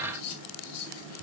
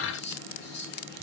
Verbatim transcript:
(no speech)